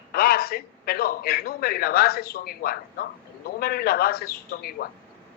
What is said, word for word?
base, perdón, el número y la base son iguales, ¿no? El número y la base son iguales.